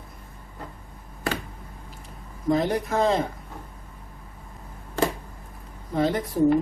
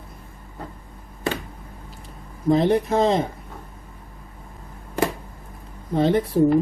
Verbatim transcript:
หมายเลขห้าหมายเลขศูนย์